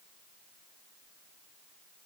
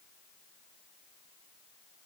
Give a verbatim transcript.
(no speech)